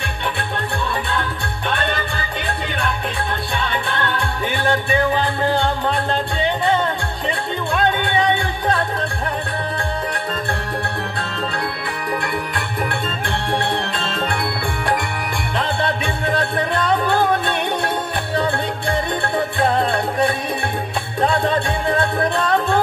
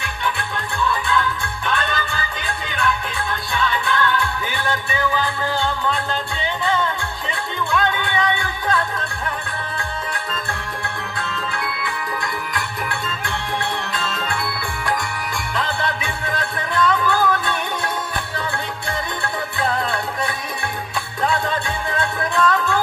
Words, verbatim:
दिलं देवानं आम्हाला देणं शेतीवाडी आयुष्यात धन दादा दिनरात राबवली आम्ही करीत त्या करी दादा दिनरात राबवली